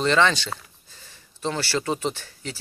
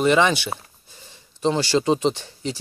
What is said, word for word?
раніше, в тому, що тут, тут є